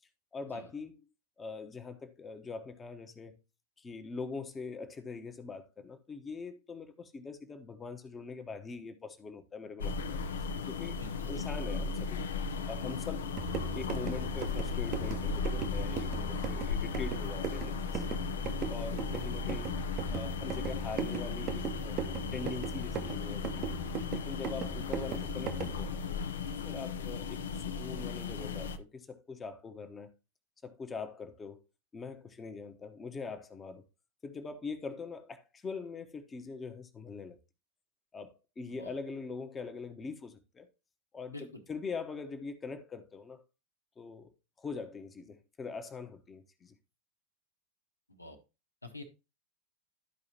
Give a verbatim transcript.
और जी। बाकी अ, जहाँ तक अ, जो आपने कहा जैसे कि लोगों से अच्छे तरीके से बात करना, तो ये तो मेरे को सीधा-सीधा भगवान से जुड़ने के बाद ही ये पॉसिबल होता है मेरे को लगता है। क्योंकि जी। इंसान हैं हम सभी और हम सब एक मोमेंट पे फ्रस्ट्रेट होने के लिए होते हैं, एक मोमेंट पे इरिटेट हो जाते हैं हर चीज़ से और कहीं न कहीं अ, हर जगह हारने वाली एक अ, टेंडेंसी जैसे बनी रहती है। लेकिन जब आप ऊपर वाले से कनेक्ट होते हो, तो फिर आप अ, एक सुकून वाली जगह पे आते हो कि सब कुछ आपको करना है, सब कुछ आप करते हो, मैं कुछ नहीं जानता, मुझे आप सँभालो। फिर जब आप ये करते हो ना एक्चुअल में फिर चीज़ें जो है सँभलने लगती हैं। अब ये ओह! अलग-अलग लोगों के अलग-अलग बिलीफ हो सकते हैं और जब बिल्कुल। फिर भी आप अगर जब ये कनेक्ट करते हो ना, तो हो जाती हैं चीज़ें, फिर आसान होती हैं चीज़ें। वाओ! काफ़ी